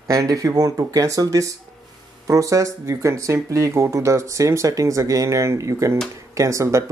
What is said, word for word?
And if you want to cancel this process, you can simply go to the same settings again and you can cancel the